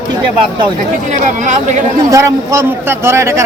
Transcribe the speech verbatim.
কি কে বাদ দাও কি জিনে বাবা মাল দেখে তিন ধরা মুখ মুক্তা ধরা এটা